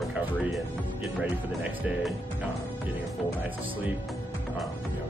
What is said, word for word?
recovery and getting ready for the next day, um, getting a full night's of sleep. Um, you know,